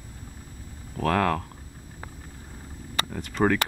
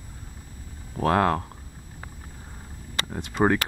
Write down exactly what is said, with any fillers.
Wow, that's pretty cool.